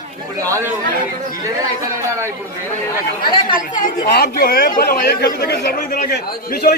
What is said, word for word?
आप जो है बल एक